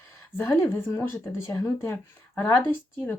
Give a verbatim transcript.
Взагалі ви зможете досягнути радості,